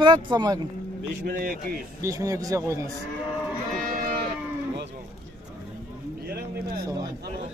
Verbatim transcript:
Assalamualaikum. besh ming ikki yuz. besh ming ikki yuzga qo'ydingiz.